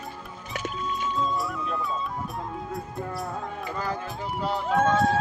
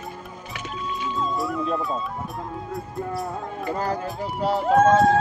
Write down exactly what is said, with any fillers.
मुझे बताओ